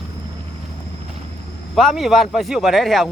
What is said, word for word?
ว่ามีวานปลาซิวบ่ได้แถว